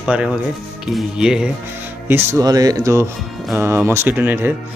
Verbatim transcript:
पा रहे होंगे कि ये है इस वाले जो मॉस्किटो नेट है